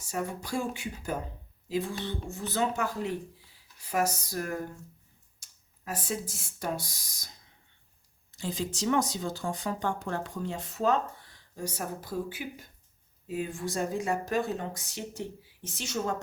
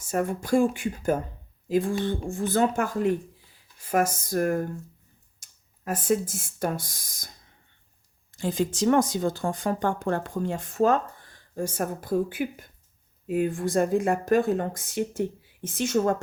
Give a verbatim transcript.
ça vous préoccupe et vous vous en parlez face euh, à cette distance. Effectivement, si votre enfant part pour la première fois, euh, ça vous préoccupe et vous avez de la peur et l'anxiété. Ici, je vois